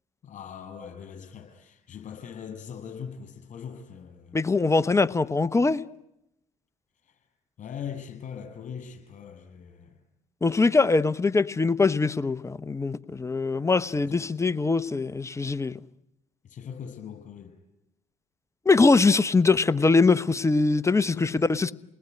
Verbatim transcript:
Ah ouais, mais vas-y, frère. Je vais pas faire euh, dix heures d'avion pour rester trois jours, frère. Euh, Mais gros, on va entraîner après, on part en Corée. Ouais, je sais pas, la Corée, je sais pas. je- Dans tous les cas, eh, dans tous les cas, que tu viennes ou pas, j'y vais solo, frère. Donc bon, je- moi, c'est décidé, gros, c'est, je- j'y vais, genre. Et tu vas faire quoi seulement en Corée? Mais gros, je vais sur Tinder, je capte dans les meufs, gros, c'est, t'as vu, c'est ce que je fais, t'as- c'est ce